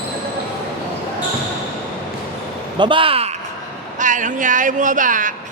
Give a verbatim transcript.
Baba! Anong nangyari mo ba?